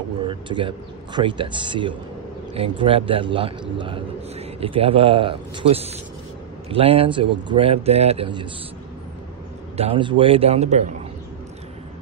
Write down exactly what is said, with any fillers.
were to get create that seal and grab that line. line. If you have a twist lens, it will grab that and just down its way down the barrel.